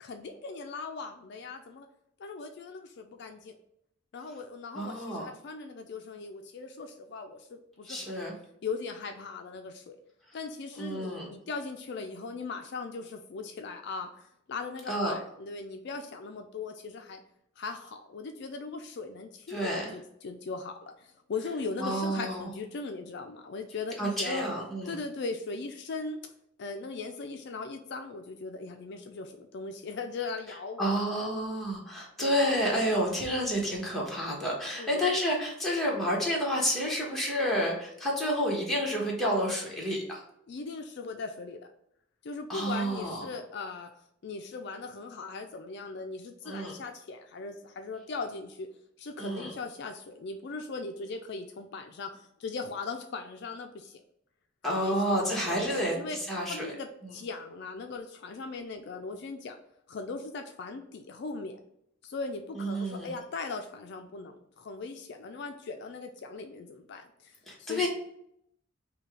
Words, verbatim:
肯定给你拉网的呀，怎么？但是我就觉得那个水不干净。然后我，然后我其实还穿着那个救生衣，我其实说实话，我是不是很有点害怕的那个水。但其实你你掉进去了以后，你马上就是浮起来啊，拉着那个板，对不对？你不要想那么多，其实还还好。我就觉得如果水能清就就就好了。我就有那个深海恐惧症，你知道吗？我就觉得啊这样，对对对，水一深。呃，那个颜色一深，然后一脏，我就觉得，哎呀，里面是不是有什么东西这样咬我？哦，对，哎呦，听上去挺可怕的。哎，但是就是玩这个的话，其实是不是它最后一定是会掉到水里的？一定是会在水里的，就是不管你是哦，呃你是玩的很好还是怎么样的，你是自然下嗯潜还是还是说掉进去，是肯定是要嗯。下水。你不是说你直接可以从板上直接滑到船上，那不行。肯定是哦，这还是得因为下水，它的那个嗯。桨啊，那个船上面那个螺旋桨，很多是在船底后面，所以你不可能说，哎呀，嗯。带到船上不能，很危险的，那万一卷到那个桨里面怎么办？所以对。